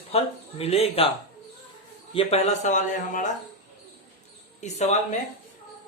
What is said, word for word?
फल मिलेगा? ये पहला सवाल है हमारा। इस सवाल में